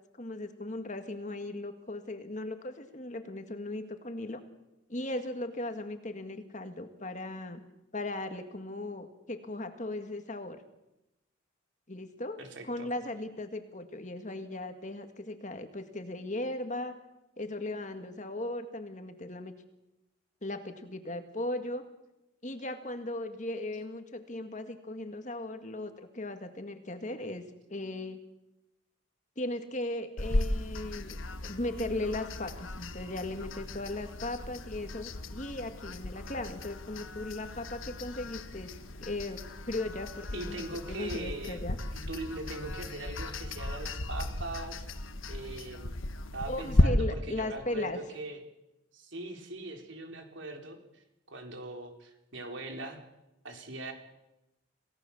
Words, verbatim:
Es como si es como un racimo ahí, lo coses, no lo coses, sino le pones un nudito con hilo y eso es lo que vas a meter en el caldo para, para darle como que coja todo ese sabor. ¿Listo? Con Perfecto. las alitas de pollo y eso ahí ya dejas que se cae, pues que se hierva, eso le va dando sabor, también le metes la, mech- la pechuguita de pollo y ya cuando lleve mucho tiempo así cogiendo sabor, lo otro que vas a tener que hacer es, eh, tienes que eh, meterle las papas, entonces ya le metes todas las papas y eso, y aquí viene la clave, entonces como tú la papa que conseguiste es eh, criolla, porque Y me dijiste tengo que consigues que, criolla, du- le tengo que hacer algo especial a las papas. eh, Estaba o si pensando porque yo me las acuerdo pelas. que, sí, sí, es que yo me acuerdo cuando mi abuela hacía